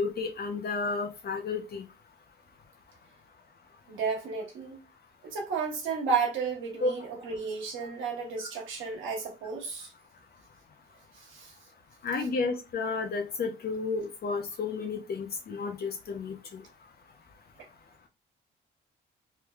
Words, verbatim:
beauty and the faculty. Definitely. It's a constant battle between a creation and a destruction, I suppose. I guess uh, that's uh, true for so many things, not just the Me Too.